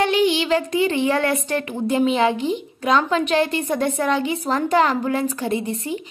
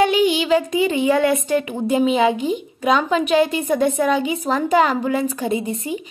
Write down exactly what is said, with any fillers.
ಈ ವ್ಯಕ್ತಿ real estate ಉದ್ಯಮಿಯಾಗಿ ಗ್ರಾಮ ಪಂಚಾಯಿತಿ ಸದಸ್ಯರಾಗಿ ಸ್ವಂತ ಆಂಬ್ಯುಲೆನ್ಸ್ ಖರೀದಿಸಿ